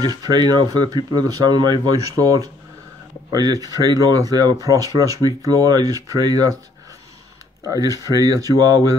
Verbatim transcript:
Just pray now for the people of the sound of my voice, Lord. I just pray, Lord, that they have a prosperous week, Lord. I just pray that I just pray that you are with